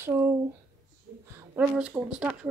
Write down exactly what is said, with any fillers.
So, whatever it's called, the statue